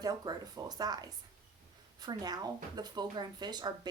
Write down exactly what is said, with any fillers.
they'll grow to full size. For now, the full-grown fish are